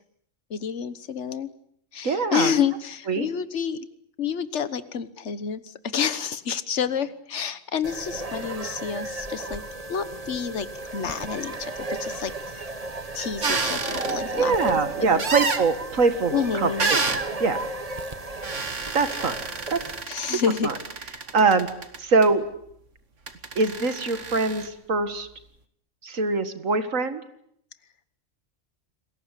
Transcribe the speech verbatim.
video games together. Yeah, And that's we sweet. would be we would get, like, competitive against each other, and it's just funny to see us just, like, not be, like, mad at each other, but just, like, tease each other and, like, laugh at Yeah, each yeah, other. playful playful Mhm. competition. Yeah, that's fun. That's super fun. Um, so is this your friend's first serious boyfriend?